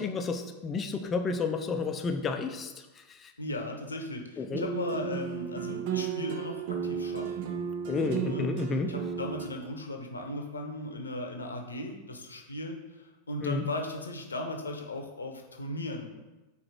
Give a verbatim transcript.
irgendwas, was nicht so körperlich, sondern machst du auch noch was für 'n Geist? Ja, tatsächlich. Ich habe Mhm. mal, ähm also, ich spiele immer noch aktiv Schach, ne? Oh, Und, mhm, ähm, ich mhm. habe damals in der Grundschule habe ich mal angefangen, in 'ner in 'ner AG das zu spielen. Und dann Mhm. war ich tatsächlich damals war ich auch auf Turnieren.